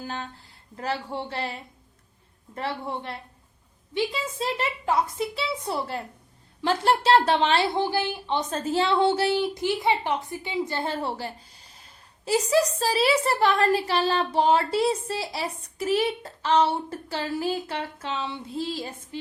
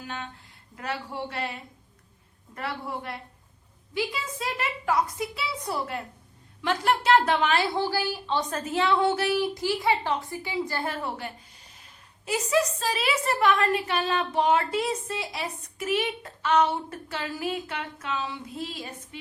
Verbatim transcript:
Drug हो गए drug हो गए we can say that toxicants हो गए, मतलब क्या दवाएं हो गई, औषधियां हो गई, ठीक है, टॉक्सिकेंट जहर हो गए। इसे शरीर से बाहर निकालना, बॉडी से एक्सक्रीट आउट करने का काम भी